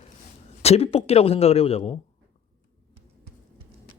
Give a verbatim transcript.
제비뽑기라고 생각을 해보자고.